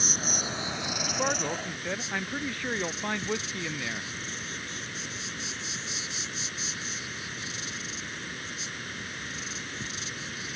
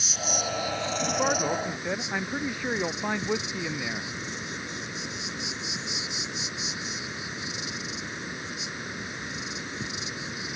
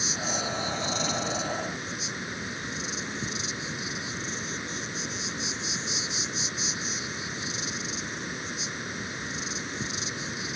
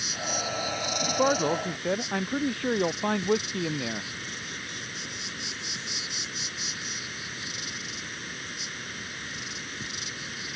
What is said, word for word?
Fargo, he said, I'm pretty sure you'll find whiskey in there.